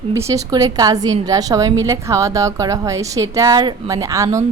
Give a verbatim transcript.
বিশেষ করে কাজিনরা সবাই মিলে খাওয়া দাওয়া করা হয়, সেটার মানে আনন্দ